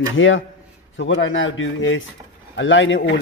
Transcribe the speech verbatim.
here. So what I now do is align it all